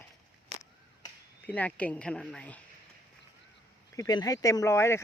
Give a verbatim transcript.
พี่นาเก่งขนาดไหนพี่เพนให้เต็มร้อยเลยค่ะ